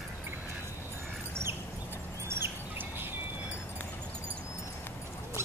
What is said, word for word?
(no speech)